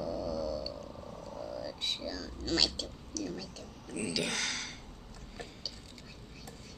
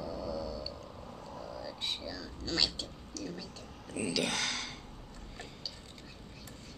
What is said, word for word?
Siya, number two. Number two.